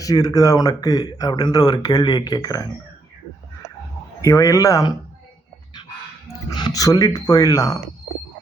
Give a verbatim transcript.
இருக்குதா உனக்கு அப்படின்ற ஒரு கேள்வியை கேட்குறாங்க. இவையெல்லாம் சொல்லிட்டு போயிடலாம்.